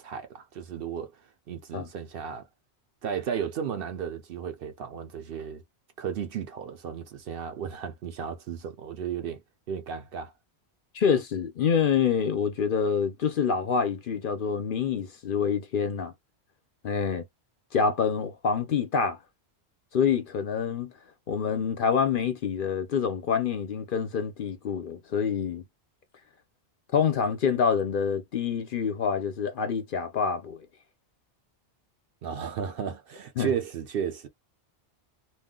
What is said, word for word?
菜啦，就是如果你只剩下在在有这么难得的机会可以访问这些科技巨头的时候，你只剩下问他你想要吃什么，我觉得有点有点尴尬。确实，因为我觉得就是老话一句叫做民以食为天呐、啊，哎，甲本皇帝大，所以可能我们台湾媒体的这种观念已经根深蒂固了，所以通常见到人的第一句话就是阿里假爸不啊，确实确实。